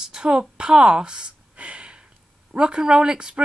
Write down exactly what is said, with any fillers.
to pass. Rock and Roll Express